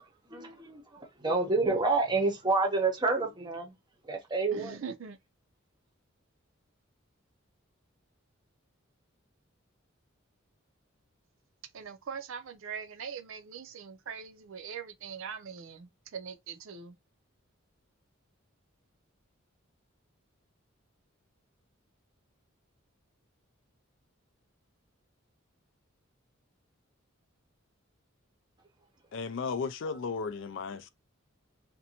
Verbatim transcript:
Don't do the right. Any squadron of turtles now. That's A one. And of course, I'm a dragon. They make me seem crazy with everything I'm in connected to. Hey Mo, what's your lord in mind?